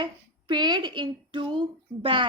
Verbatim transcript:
paid into bank.